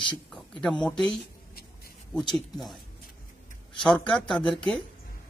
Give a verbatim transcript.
শিক্ষক, এটা মোটেই উচিত নয়। সরকার তাদেরকে